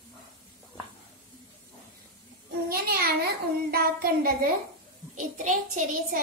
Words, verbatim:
ഇങ്ങനെയാണ് ഉണ്ടാക്കേണ്ടത്. ഇത്രയും ചെറിയ